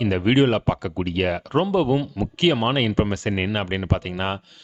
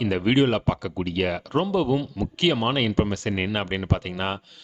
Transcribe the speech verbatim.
இந்த வீடியோவில் பார்க்கக்கூடிய ரொம்பவும் முக்கியமான இன்ஃபர்மேஷன் என்ன அப்படின்னு பார்த்தீங்கன்னா,